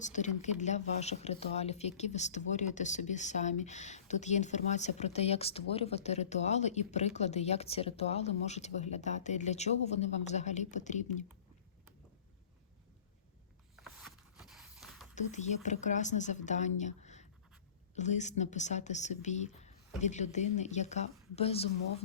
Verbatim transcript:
Сторінки для ваших ритуалів, які ви створюєте собі самі. Тут є інформація про те, як створювати ритуали і приклади, як ці ритуали можуть виглядати і для чого вони вам взагалі потрібні. Тут є прекрасне завдання, лист написати собі від людини, яка безумовно